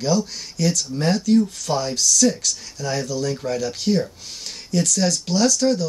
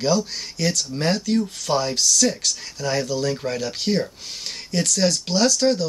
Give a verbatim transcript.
go. It's Matthew five six, and I have the link right up here. It says, "Blessed are those